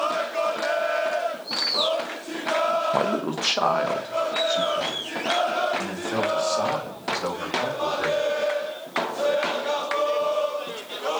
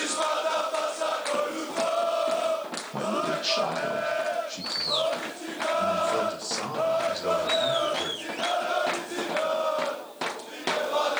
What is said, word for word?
My little child. She felt, and you felt a sound as though her heart was breaking.